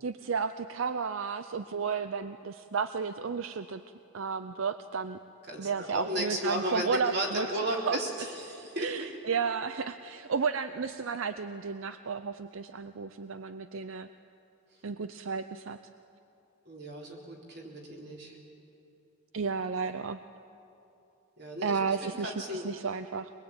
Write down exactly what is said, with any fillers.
gibt's ja auch die Kameras, obwohl, wenn das Wasser jetzt umgeschüttet, ähm, wird, dann Kannst wäre du es ja auch auch blöd, nix dann machen, vom wenn du Urlaub grad im Urlaub zurückzukommen. bist. Ja, ja. Obwohl, dann müsste man halt den den Nachbar hoffentlich anrufen, wenn man mit denen 'n gutes Verhältnis hat. Ja, so gut kennen wir die nicht. Ja, leider. Ja, ne, ich Ja, ich es ist finde nicht ist nicht Katzen so einfach.